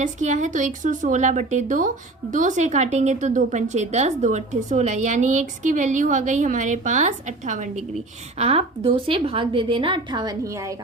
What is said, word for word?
किया है तो एक सौ सोलह बटे दो, दो से काटेंगे तो दो पंचे दस, दो अट्ठे सोलह, यानी एक्स की वैल्यू आ गई हमारे पास अट्ठावन डिग्री। आप दो से भाग दे देना, अट्ठावन ही आएगा।